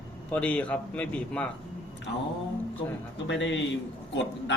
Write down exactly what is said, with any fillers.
พอดีครับไม่บีบมากอ๋อก็ก็ไม่ได้กด